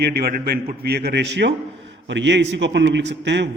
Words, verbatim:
ये divided by input V A का ratio, और ये इसी को अपन लोग लिख सकते हैं